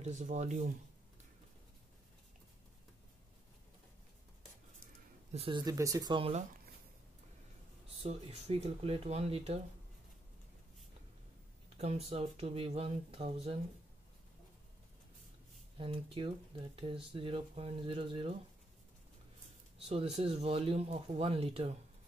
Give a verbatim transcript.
that is volume. This is the basic formula. So if we calculate one liter, it comes out to be one thousand n cube, that is zero point zero zero. So this is volume of one liter.